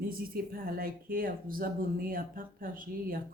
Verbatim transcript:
N'hésitez pas à liker, à vous abonner, à partager et à